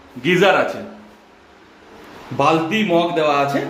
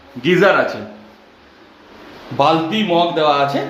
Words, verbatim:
geyser আছে, বালতি mug দেওয়া আছে,